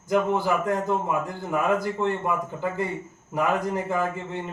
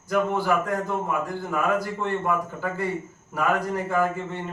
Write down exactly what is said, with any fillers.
जब वो जाते हैं तो महादेव जी नारद जी को ये बात खटक गई। नारद जी ने कहा कि भाई